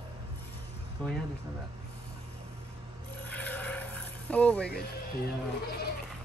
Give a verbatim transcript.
So yeah, there's na that. Oh my god. Yeah.